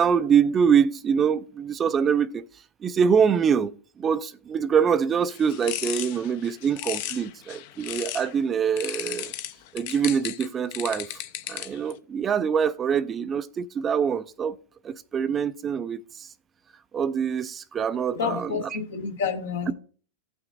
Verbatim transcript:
how they do it, you know, with the sauce and everything. It's a whole meal, but with groundnut, it just feels like uh, you know maybe it's incomplete. Like you know, you're adding a, uh, giving it a different wife. Uh, you know, he has a wife already. You know, stick to that one. Stop experimenting with all these groundnut Stop and, posting polygamy.